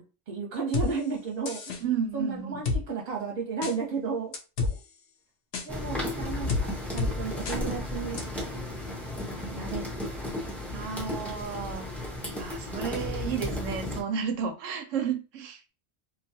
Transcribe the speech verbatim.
っていう感じじゃないんだけど、うん、そんなロマンティックなカードは出てないんだけど、でもそれいいですね、そうなると